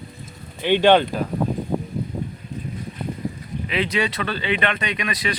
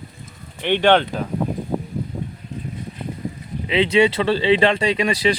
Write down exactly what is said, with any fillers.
এই ডালটা, এই যে ছোট এই ডালটা এখানে শেষ